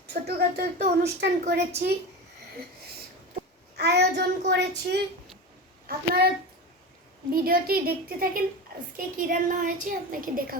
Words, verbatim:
ছোটখাটো একটা অনুষ্ঠান করেছি, আয়োজন করেছি। আপনারা ভিডিওটি দেখতে থাকেন। আজকে কি রান্না হয়েছে আপনাকে দেখাবো।